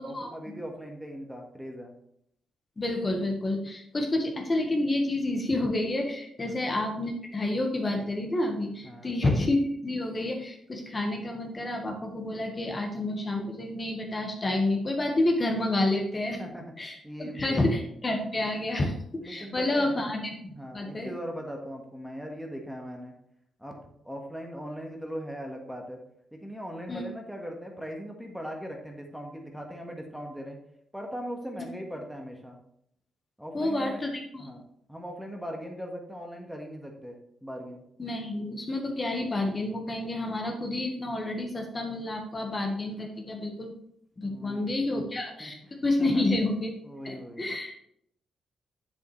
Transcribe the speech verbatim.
तुम्हारा भी ऑफलाइन का ही इनका क्रेज है। बिल्कुल बिल्कुल। कुछ कुछ अच्छा, लेकिन ये चीज इजी हो गई है। जैसे आपने मिठाइयों की बात करी ना अभी, तो हाँ ये चीज इजी हो गई है। कुछ खाने का मन करा, पापा को बोला कि आज हम लोग शाम को चलेंगे, नहीं बेटा आज टाइम नहीं, कोई बात नहीं मैं घर मंगा लेते हैं। तो ये भी है। घर घर पे आ गया। लेकिन पता मतलब है, अब आने हाँ एक बात चीज़ और बताता हूँ आपको मैं यार, ये देखा है मैंने। आप ऑफलाइन ऑनलाइन की चलो है अलग बात है, लेकिन ये ऑनलाइन वाले है। ना क्या करते हैं, प्राइसिंग अपनी बढ़ा के रखते हैं, डिस्काउंट की दिखाते हैं हमें डिस्काउंट दे रहे हैं, पड़ता हमें उससे महंगा ही पड़ता है हमेशा। वो ऑफलाइन में बात हमें, तो देखो, हाँ हम ऑफलाइन में बार्गेन कर सकते हैं, ऑनलाइन कर ही नहीं सकते बार्गेन। नहीं उसमें तो क्या ही बार्गेन, वो कहेंगे हमारा खुद ही इतना ऑलरेडी सस्ता मिल रहा है आपको, आप बार्गेन करके क्या बिल्कुल वही भिखमंगे ही हो क्या कि कुछ नहीं ले वही वही।